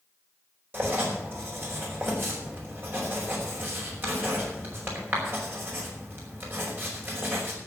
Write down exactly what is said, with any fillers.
(no speech)